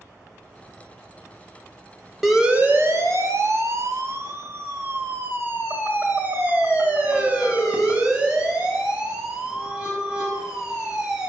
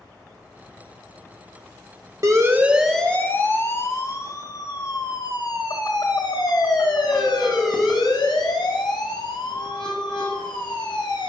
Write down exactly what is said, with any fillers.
(no speech)